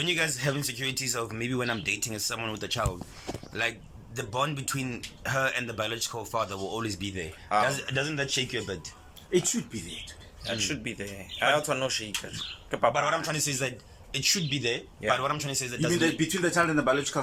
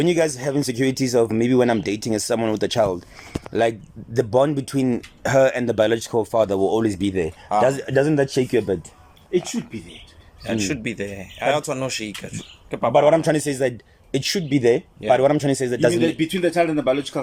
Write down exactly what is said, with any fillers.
when you guys have insecurities of maybe when I'm dating as someone with a child, like the bond between her and the biological father will always be there. Ah. Does, doesn't that shake you a bit? It should be there. It mm. should be there. I also know shake. But what I'm trying to say is that it should be there. Yeah. But what I'm trying to say is that, doesn't that between the child and the biological